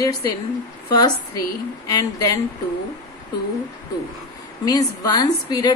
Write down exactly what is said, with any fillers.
digits in first three and then two, two, two. Means once period